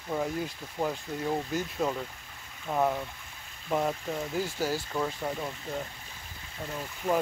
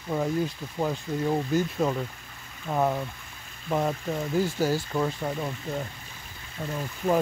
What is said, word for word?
where I used to flush the old bead filter. Uh, but uh, these days, of course, I don't, uh, I don't flush